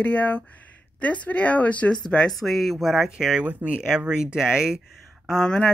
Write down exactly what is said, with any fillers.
video. This video is just basically what I carry with me every day. Um, and I